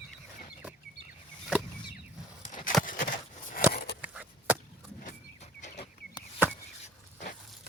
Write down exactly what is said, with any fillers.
(no speech)